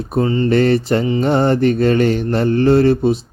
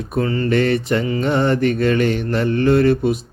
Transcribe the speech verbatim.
കൊണ്ടേ ചങ്ങാതികളെ നല്ലൊരു പുസ്തകം